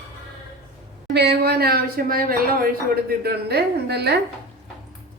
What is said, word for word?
വേവാൻ ആവശ്യമായ വെള്ളം ഒഴിച്ചു കൊടുത്തിട്ടുണ്ട്. എന്തല്ലേ